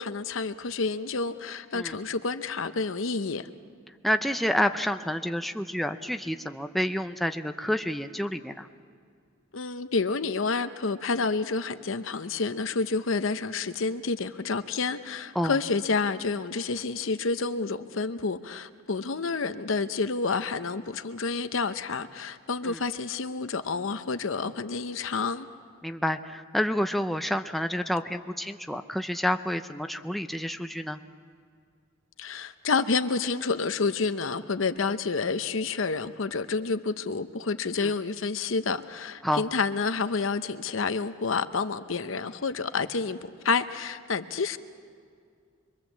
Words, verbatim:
还能参与科学研究，让嗯。城市观察更有意义。那这些 App 上传的这个数据啊，具体怎么被用在这个科学研究里面呢？嗯，比如你用 app 拍到一只罕见螃蟹，那数据会带上时间、地点和照片，科哦，学家啊就用这些信息追踪物种分布。普通的人的记录啊，还能补充专业调查，帮助嗯，发现新物种啊或者环境异常。明白。那如果说我上传的这个照片不清楚啊，科学家会怎么处理这些数据呢？照片不清楚的数据呢，会被标记为需确认或者证据不足，不会直接嗯，用于分析的。平好，台呢还会邀请其他用户啊帮忙辨认，或者啊建议补拍。那即使